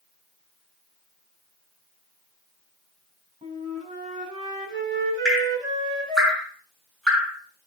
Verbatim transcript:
(no speech)